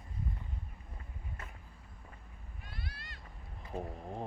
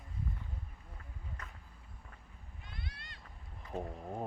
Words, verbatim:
โห